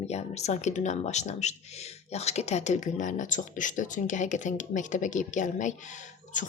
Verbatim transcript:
gəlmir. Sanki dünən başlamışdı. Yaxşı ki, tətil günlərinə çox düşdü. Çünki həqiqətən məktəbə gedib gəlmək çox